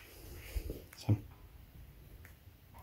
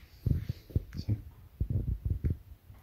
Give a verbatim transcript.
So.